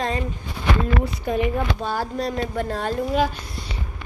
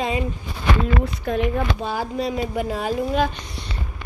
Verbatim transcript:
Time loose करेगा, बाद में मैं बना लूँगा।